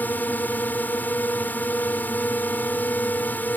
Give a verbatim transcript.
(no speech)